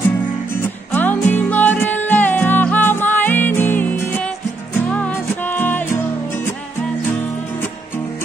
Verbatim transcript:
আমি মরলে